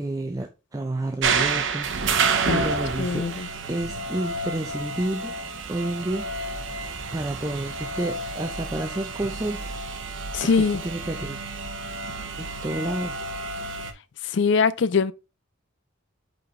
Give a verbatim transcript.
eh, la, trabajar remoto, es imprescindible hoy en día para todos. Usted, hasta para hacer cosas, sí, tiene que hacer en todo lado. Sí, vea que yo